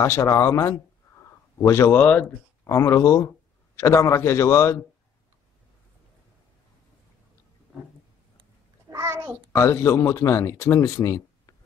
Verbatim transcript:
عشر عاما. وجواد عمره، ايش قد عمرك يا جواد؟ ثمانية. قالت له أمه ثمانية، ثمان سنين.